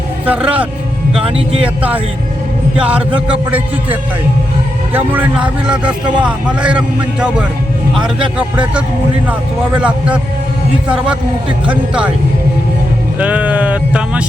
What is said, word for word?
सर्रास गाणी जी येत आहेत त्या अर्ध कपड्याचीच येत आहे. त्यामुळे नाविलाजास्तव आम्हालाही रंगमंचावर अर्ध्या कपड्यातच मुली नाचवावे लागतात. ही सर्वात मोठी खंत आहे. तमाशा